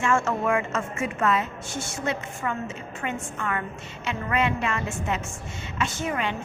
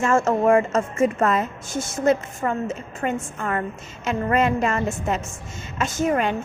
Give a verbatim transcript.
Without a word of goodbye, she slipped from the prince's arm and ran down the steps. As she ran,